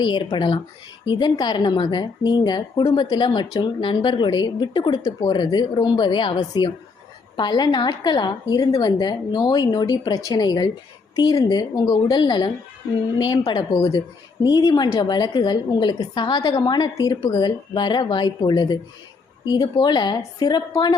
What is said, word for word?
ஏற்படலாம். இதன் காரணமாக நீங்கள் குடும்பத்தில் மற்றும் நண்பர்களுடைய விட்டு கொடுத்து போகிறது ரொம்பவே அவசியம். பல நாட்களாக இருந்து வந்த நோய் நொடி பிரச்சனைகள் தீர்ந்து உங்கள் உடல் நலம் மேம்பட போகுது. நீதிமன்ற வழக்குகள் உங்களுக்கு சாதகமான தீர்ப்புகள் வர வாய்ப்பு உள்ளது. இதுபோல் சிறப்பான